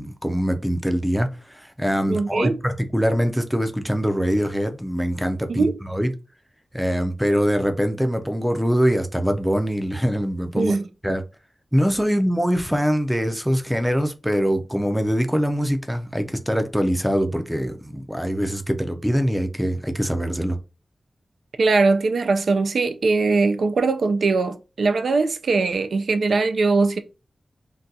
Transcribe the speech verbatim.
cómo me pinté el día. Em, Ok. hoy particularmente estuve escuchando Radiohead, me encanta Pink Ujú. Floyd, em, pero de repente me pongo rudo y hasta Bad Bunny me pongo a escuchar. No soy muy fan de esos géneros, pero como me dedico a la música, hay que estar actualizado porque hay veces que te lo piden y hay que, hay que sabérselo. Claro, tienes razón. Sí, eh, concuerdo contigo. La verdad es que en general yo sí